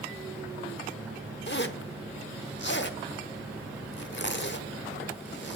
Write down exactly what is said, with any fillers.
(no speech)